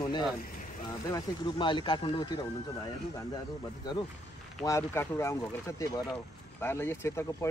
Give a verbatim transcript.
वैवाहिक रूपमा अहिले काठमाडौँतिर हुनुहुन्छ भाइहरू भान्जाहरू भतिजाहरू उहाँहरू काठमाडौँ आउनुभएको छ त्यही भएर भाइहरूलाई यस क्षेत्रको